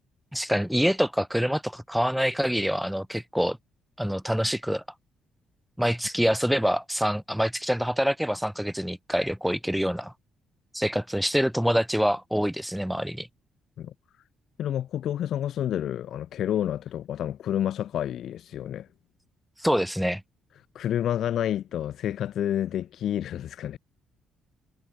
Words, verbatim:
確かに家とか車とか買わない限りは、あの、結構、あの、楽しく、毎月遊べば三あ毎月ちゃんと働けばさんかげつにいっかい旅行行けるような生活してる友達は多いですね、周りに。うんけど、まあ、ここ京平さんが住んでる、あの、ケローナってとこは多分車社会ですよね。そうですね。車がないと生活できるんですかね。